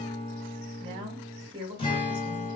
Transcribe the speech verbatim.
Now, feel the pop is going to